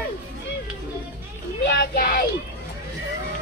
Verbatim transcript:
Maggie!